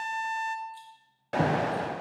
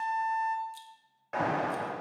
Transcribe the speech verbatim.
(no speech)